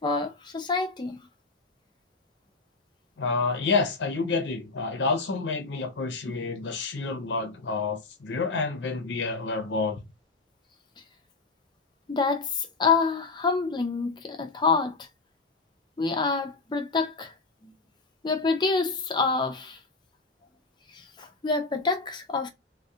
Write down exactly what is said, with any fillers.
for society. Uh, yes, uh, you get it. Uh, it also made me appreciate the sheer love of where and when we are, were born. That's a humbling uh, thought. We are product. We are produced of. We are products of